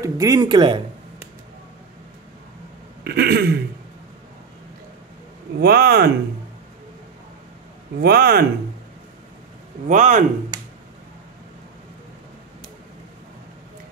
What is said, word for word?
green color. One, one, one.